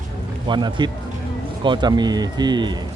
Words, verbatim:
วันอาทิตย์ก็จะมีที่